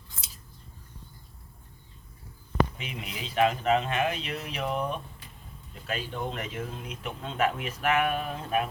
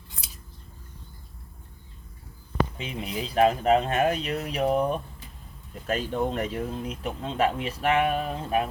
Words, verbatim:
khi mì đang đang hái dương vô cây đô này dương đi tụng đang đạo việt đang đang